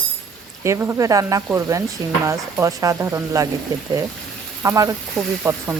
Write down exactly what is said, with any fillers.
এভাবে রান্না করবেন শিং মাছ, অসাধারণ লাগে খেতে। আমার খুবই পছন্দ।